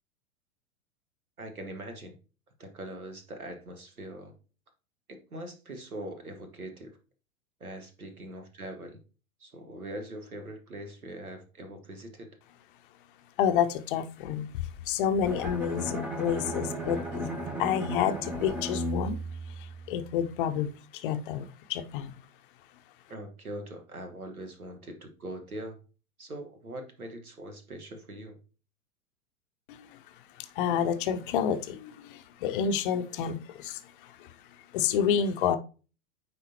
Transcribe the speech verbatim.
I can imagine the colors, the atmosphere. It must be so evocative. Uh, speaking of travel, so where's your favorite place you have ever visited? Oh, that's a tough one. So many amazing places, but if I had to pick just one, it would probably be Kyoto, Japan. Uh, Kyoto. I've always wanted to go there. So, what made it so special for you? Uh, the tranquility, the ancient temples, the serene garden.